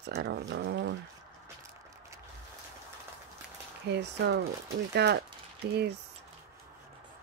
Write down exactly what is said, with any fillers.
I don't know. Okay, so we got these